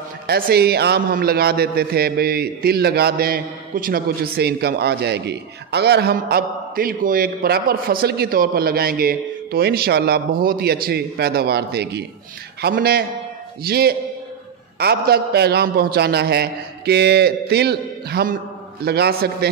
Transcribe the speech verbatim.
ऐसे ही आम हम लगा देते थे, भाई तिल लगा दें, कुछ ना कुछ उससे इनकम आ जाएगी। अगर हम अब तिल को एक प्रॉपर फसल के तौर पर लगाएंगे तो इंशाल्लाह बहुत ही अच्छी पैदावार देगी। हमने ये आप तक पैगाम पहुंचाना है कि तिल हम लगा सकते हैं।